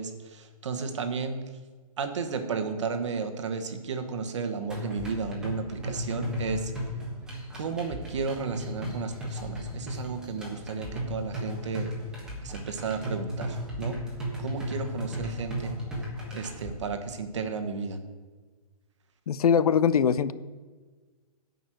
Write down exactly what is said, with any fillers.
Entonces también, antes de preguntarme otra vez si quiero conocer el amor de mi vida o en una aplicación, es cómo me quiero relacionar con las personas. Eso es algo que me gustaría que toda la gente se empezara a preguntar, ¿no? ¿Cómo quiero conocer gente este, para que se integre a mi vida? Estoy de acuerdo contigo, siento